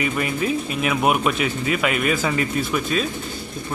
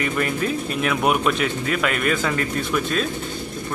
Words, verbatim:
అయిపోయింది. ఇంజన్ బోర్కి వచ్చేసింది. Five years అండి తీసుకొచ్చి.